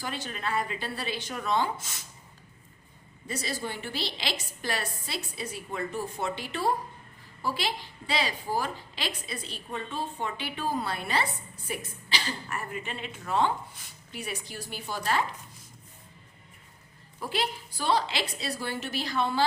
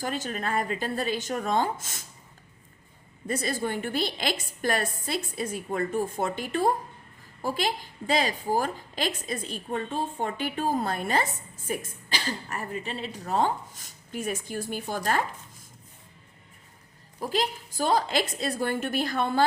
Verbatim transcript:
sorry children, I have written the ratio wrong. This is going to be x plus six is equal to forty-two. Okay, therefore x is equal to forty-two minus six. I have written it wrong. Please excuse me for that. Okay, so x is going to be how much?